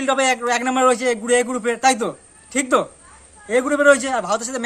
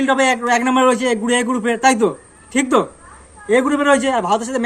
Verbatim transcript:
কাপে এক নম্বর রয়েছে এ গ্রুপের, তাই তো? ঠিক তো? এ গ্রুপে রয়েছে আর ভারতের সাথে